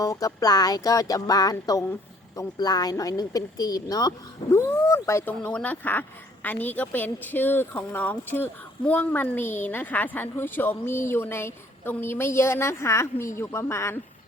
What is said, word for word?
ก็ปลายก็จะบานตรงตรงปลายหน่อยนึงเป็นกลีบเนาะนู่นไปตรงนู้นนะคะอันนี้ก็เป็นชื่อของน้องชื่อม่วงมณีนะคะท่านผู้ชมมีอยู่ในตรงนี้ไม่เยอะนะคะมีอยู่ประมาณ